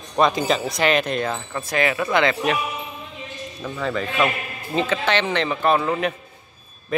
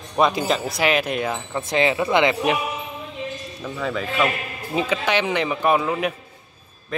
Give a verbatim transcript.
Qua tình trạng xe thì con xe rất là đẹp nha. Năm hai bảy không. Những cái tem này mà còn luôn nha.